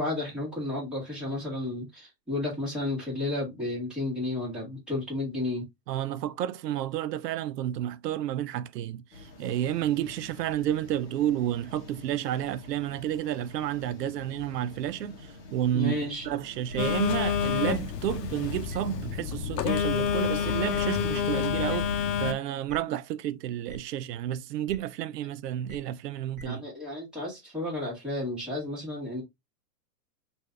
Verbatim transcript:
عادة إحنا ممكن نأجر شاشة مثلا، يقول لك مثلا في الليلة بميتين جنيه ولا بتلتمية جنيه. اه انا فكرت في الموضوع ده فعلا، كنت محتار ما بين حاجتين. آه، يا اما نجيب شاشه فعلا زي ما انت بتقول ونحط فلاش عليها افلام، انا كده كده الافلام عندي على الجهاز عاملينهم على الفلاشه ونحطها ماشي. في الشاشه، يا اما اللابتوب نجيب صب بحيث الصوت يوصل للكل، بس اللاب شاشته مش تبقى كبيره قوي. فانا مرجح فكره ال- الشاشه يعني. بس نجيب افلام ايه مثلا؟ ايه الافلام اللي ممكن؟ يعني يعني أنت عايز تتفرج على أفلام، مش عايز مثلا